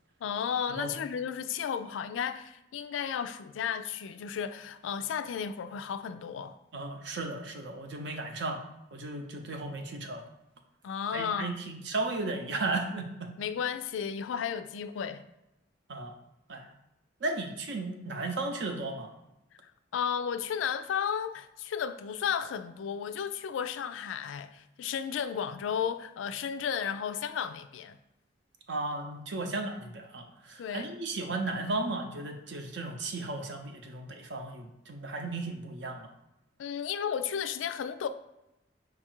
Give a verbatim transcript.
哦，那确然后实就是气候不好，应该应该要暑假去，就是嗯、呃夏天那会儿会好很多。嗯，是的，是的，我就没赶上，我就就最后没去成，还还啊，挺稍微有点遗憾。没关系，以后还有机会。啊，哎，那你去南方去的多吗？啊，我去南方去的不算很多，我就去过上海、深圳、广州，呃，深圳，然后香港那边。啊，去过香港那边儿啊？哎，那对，你喜欢南方吗？你觉得就是这种气候相比这种北方有就还是明显不一样吗？嗯，因为我去的时间很短，